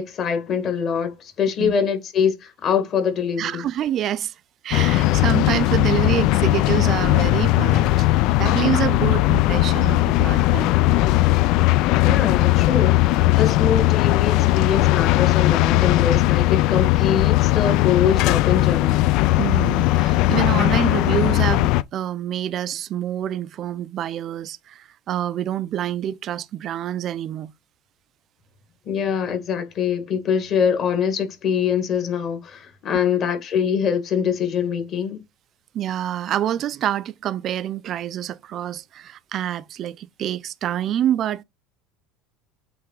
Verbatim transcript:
excitement a lot, especially when it says out for the delivery. Yes. Sometimes the delivery executives are very polite. That leaves a good impression of product. Yeah, true. A smooth delivery experience matters a lot in this. Like it completes the whole shopping journey. Hmm. Even online reviews have uh, made us more informed buyers. Uh, we don't blindly trust brands anymore. Yeah, exactly. People share honest experiences now, and that really helps in decision making. Yeah, I've also started comparing prices across apps. Like it takes time, but